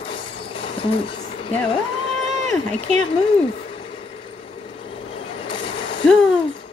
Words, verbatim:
Yeah, ah, I can't move.